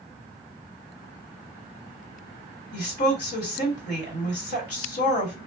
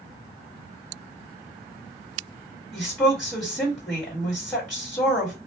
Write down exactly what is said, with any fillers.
You spoke so simply and with such sorrowful